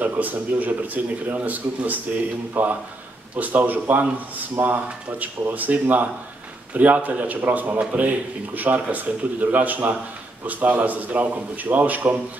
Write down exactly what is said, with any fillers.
Ko sem bil že predsednik krajevne skupnosti in pa postal župan, sva pač posebna prijatelja, čeprav smo naprej in košarkarska in tudi drugačna, postala z Zdravkom Počivalškom.